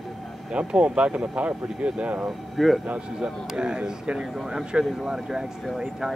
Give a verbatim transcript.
Yeah, I'm pulling back on the power pretty good now. Good. Now she's up and cruising. Yeah, it's getting her going. I'm sure there's a lot of drag still. Eight tires.